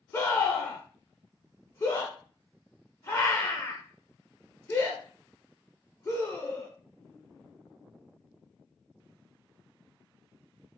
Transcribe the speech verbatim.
(no speech)